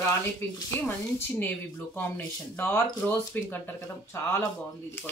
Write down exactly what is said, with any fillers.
రాణి pink కి మంచి navy blue combination, dark rose pink అంటారు కదా, చాలా బాగుంది ఇది.